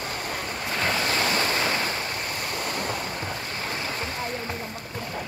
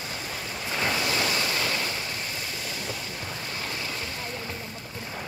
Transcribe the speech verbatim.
Kung ayaw nilang magpunta